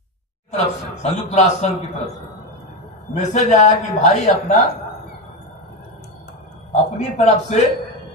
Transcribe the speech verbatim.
तरफ से संयुक्त राष्ट्र संघ की तरफ से मैसेज आया कि भाई अपना अपनी तरफ से